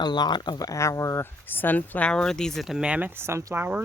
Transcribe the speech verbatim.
a lot of our sunflower. These are the mammoth sunflowers.